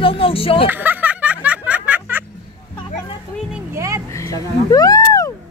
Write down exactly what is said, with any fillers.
Slow motion. We're not winning yet. Woo!